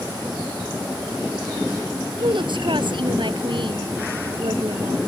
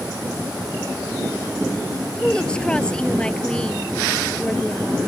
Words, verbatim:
Who looks cross at you like me? What do you have?